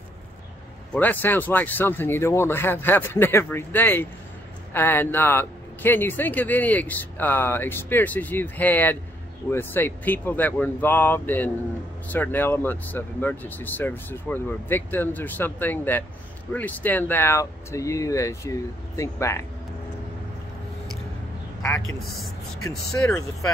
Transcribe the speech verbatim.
Well, that sounds like something you don't want to have happen every day. And uh, can you think of any ex uh, experiences you've had with, say, people that were involved in certain elements of emergency services where there were victims or something that really stand out to you as you think back? I can consider the fact